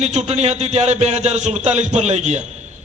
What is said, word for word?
ચૂંટણી હતી ત્યારે બે હજાર સુડતાલીસ પર લઈ ગયા.